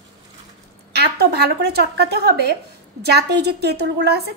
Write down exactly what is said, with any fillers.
এত ভালো করে চটকাতে হবে যাতে এই যে তেঁতুলগুলো আছে